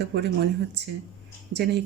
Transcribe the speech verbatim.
পরে মনে হচ্ছে যেন